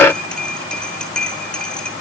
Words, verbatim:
(no speech)